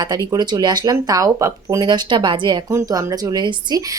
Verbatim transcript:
তাড়াতাড়ি করে চলে আসলাম, তাও পৌনে দশটা বাজে এখন। তো আমরা চলে এসেছি